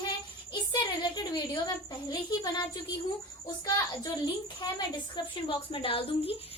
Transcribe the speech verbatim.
है, इससे related video मैं पहले ही बना चुकी हूँ, उसका जो लिंक है मैं डिस्क्रिप्शन बॉक्स में डाल दूंगी।